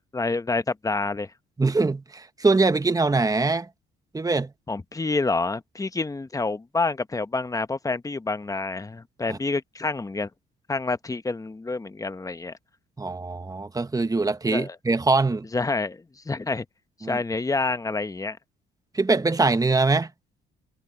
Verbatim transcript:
รายรายสัปดาห์เลย ส่วนใหญ่ไปกินแถวไหนพี่เป็ดของพี่เหรอพี่กินแถวบ้านกับแถวบางนาเพราะแฟนพี่อยู่บางนาแฟนพี่ก็ข้างเหมือนกันข้างลัทธิกันด้วยเหมือนกันอะไรเงี้ยอ๋อก็คืออยู่ลัทธิก็เบคอนใช่ใช่ใช่เนื้อืมอย่างอะไรอย่างเงี้ยพี่เป็ดเป็นสายเนื้อไหม